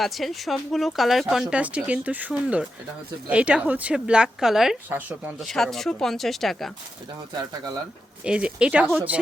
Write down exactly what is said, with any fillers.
আছেন সবগুলো কালার কন্ট্রাস্টে কিন্তু সুন্দর। এটা হচ্ছে ব্ল্যাক কালার সাতশো পঞ্চাশ টাকা। এটা হচ্ছে আরেকটা কালার, এই যে এটা হচ্ছে